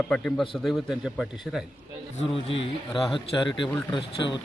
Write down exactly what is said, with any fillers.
पाठिंबा सदैव त्यांच्या पाठीशी राहील. रोजी राहत चॅरिटेबल ट्रस्टच्या